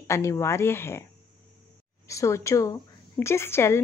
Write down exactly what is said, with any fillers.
अनिवार्य है। सोचो, जिस चल